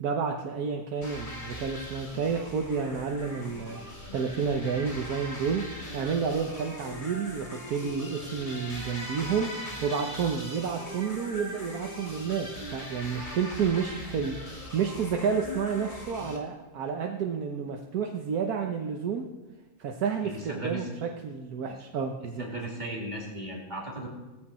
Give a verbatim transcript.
ببعت لأيا كان إذا كان اسمها كاية، خد يا معلم التلاتين أربعين ديزاين دول، اعمل لي عليهم كام تعديل وحط لي اسمي جنبيهم وابعتهم لي، يبعتهم له ويبدأ يبعتهم للناس. يعني مشكلتي مش في مش في الذكاء الاصطناعي نفسه على على قد من انه مفتوح زيادة عن اللزوم، فسهل استخدامه بشكل وحش. اه الزخدام السيء للناس دي يعني اعتقد